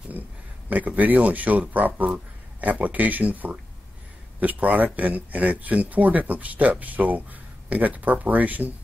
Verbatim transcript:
and make a video and show the proper application for this product, and, and it's in four different steps. So we got the preparation,